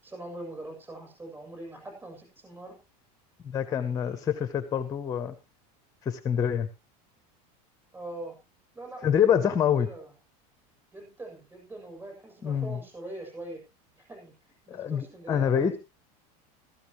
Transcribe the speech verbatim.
بس انا عمري ما جربت صراحه اصطاد، عمري ما حتى مسكت صناره. ده كان الصيف اللي فات برضو آه، في اسكندريه. اه لا لا، اسكندريه بقت زحمه قوي. اسكندريه جدا جدا، وبقى تحس انها فيها امم عنصريه شويه يعني. الناس بتوع اسكندريه انا بقيت،